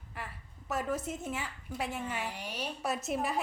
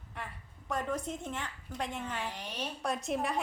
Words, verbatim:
อ่ะเปิดดูซิทีเนี้ยมันเป็นยังไงเปิดชิมแล้วให้